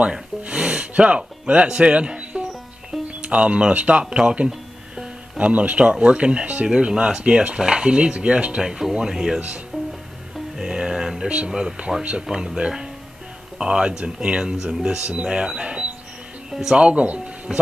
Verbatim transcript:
plan. So, with that said, I'm going to stop talking. I'm going to start working. See, there's a nice gas tank. He needs a gas tank for one of his. And there's some other parts up under there. Odds and ends and this and that. It's all going.